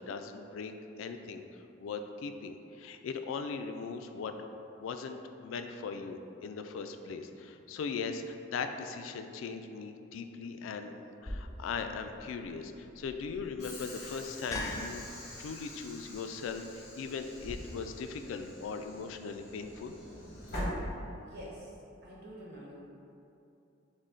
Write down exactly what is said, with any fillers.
doesn't break anything worth keeping. It only removes what wasn't meant for you in the first place. So, yes, that decision changed me deeply, and I am curious. So, do you remember the first time you truly choose yourself, even it was difficult or emotionally painful? Yes, I do remember.